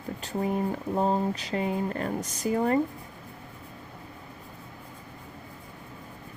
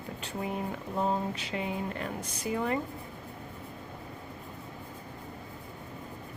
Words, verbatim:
between long chain and ceiling.